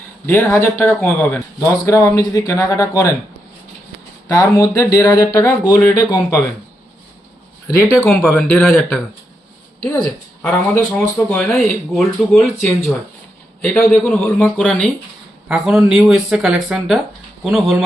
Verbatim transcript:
দেড় হাজার টাকা কমে পাবেন। দশ গ্রাম আপনি যদি কেনাকাটা করেন তার মধ্যে দেড় হাজার টাকা গোল্ড রেটে কম পাবেন, রেটে কম পাবেন দেড় হাজার টাকা, ঠিক আছে। আর আমাদের সমস্ত গয়নায় গোল্ড টু গোল্ড চেঞ্জ হয়। এটাও দেখুন হলমার্ক করা নেই, এখনো নিউ এসছে কালেকশনটা, কোনো হলমার্ক